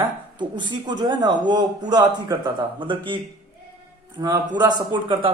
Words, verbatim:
तो उसी को जो है ना वो पूरा अथी करता था, मतलब कि पूरा सपोर्ट करता